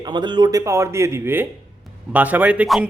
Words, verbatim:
আমাদের লোডে পাওয়ার দিয়ে দিবে। বাসা বাড়িতে কিন্তু